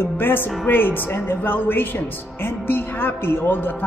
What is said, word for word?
the best grades and evaluations and be happy all the time.